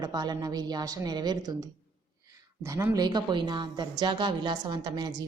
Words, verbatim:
గడపాలన్న వీరి ఆశ నెరవేరుతుంది. ధనం లేకపోయినా దర్జాగా విలాసవంతమైన జీవితం